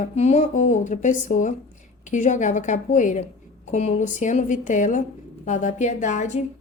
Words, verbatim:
uma ou outra pessoa que jogava capoeira, como Luciano Vitella, lá da Piedade,